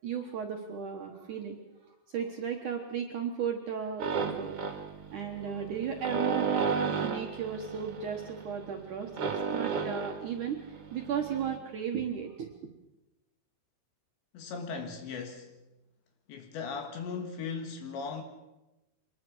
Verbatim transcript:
you for the uh, feeling. So it's like a pre-comfort uh, comfort. And uh, do you ever uh, make your soup just for the process, not uh, even because you are craving it? Sometimes, yes. If the afternoon feels long